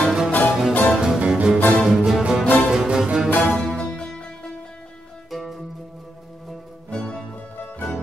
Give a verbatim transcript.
(no speech)